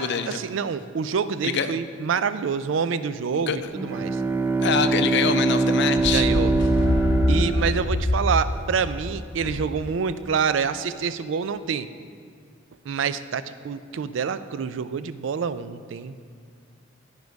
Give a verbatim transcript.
dele. Assim, não, o jogo dele ele foi ganha... maravilhoso, o homem do jogo Ga... e tudo mais. Ah, ele ganhou o Man of the Match? Ganhou. E, mas eu vou te falar, pra mim, ele jogou muito, claro, assistência, o gol não tem. Mas tá tipo, que o De La Cruz jogou de bola ontem.